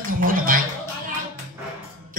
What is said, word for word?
Không nói là bậy.